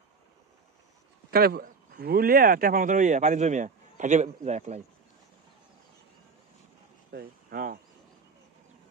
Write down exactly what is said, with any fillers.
কেন ভুলিয়া টেপা মতন ইয়ে পানি জমিয়ে ফেটে যায় একলাই হ্যাঁ